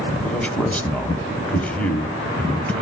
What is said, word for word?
Just rest now, because you